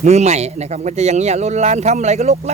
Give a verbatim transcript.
มือใหม่นะครับก็จะอย่างเงี้ยล้นลานทำอะไรก็ลก